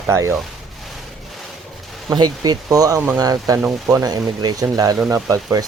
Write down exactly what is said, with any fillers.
tayo. Mahigpit po ang mga tanong po ng immigration, lalo na pag first